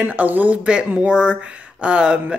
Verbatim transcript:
a little bit more um,